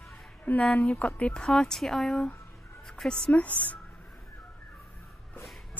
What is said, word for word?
And then you've got the party aisle for Christmas.